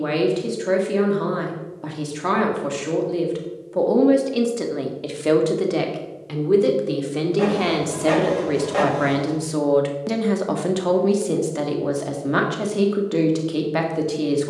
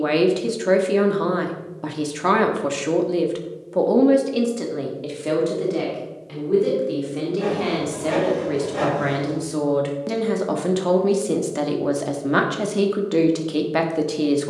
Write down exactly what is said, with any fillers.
He waved his trophy on high, but his triumph was short-lived, for almost instantly it fell to the deck, and with it the offending hand severed at the wrist by Brandon's sword. Brandon has often told me since that it was as much as he could do to keep back the tears